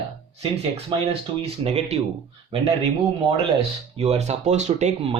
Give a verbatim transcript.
since x minus two is negative, when I remove modulus, you are supposed to take